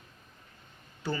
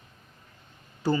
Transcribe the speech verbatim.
two